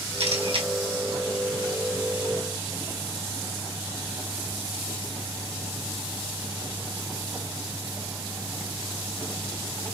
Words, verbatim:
(no speech)